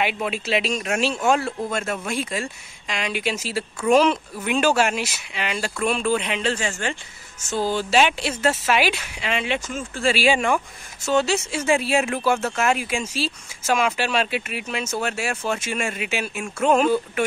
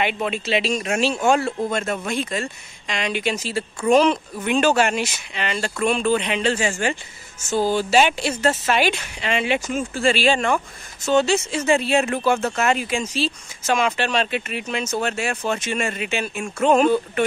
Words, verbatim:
light body cladding running all over the vehicle, and you can see the chrome window garnish and the chrome door handles as well. So that is the side, and let's move to the rear now. So this is the rear look of the car. You can see some aftermarket treatments over there, Fortuner written in chrome.